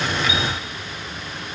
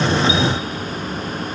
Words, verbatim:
(no speech)